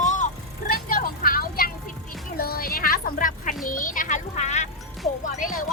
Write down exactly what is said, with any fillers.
เครื่องยนต์ของเขายังฟิตๆอยู่เลยนะคะสำหรับคันนี้นะคะลูกค้าผมบอกได้เลยว่า